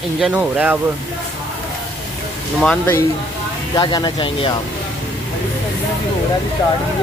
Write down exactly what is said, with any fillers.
Engine हो रहा है अब। नुमान भाई क्या कहना चाहेंगे आप? हो रहा है, स्टार्ट